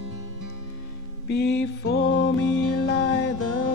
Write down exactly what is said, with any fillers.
Before me lie the